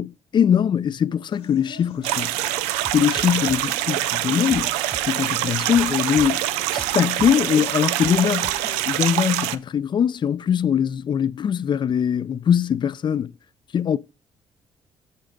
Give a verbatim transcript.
énorme et c'est pour ça que les chiffres sont, que les chiffres les chiffres demandent, c'est que la population elle est stackée, et alors que déjà, déjà c'est pas très grand, si en plus on les, on les pousse vers les, on pousse ces personnes qui en